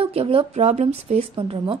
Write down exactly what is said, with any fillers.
எவ்வளோ problems face பண்ணுறோமோ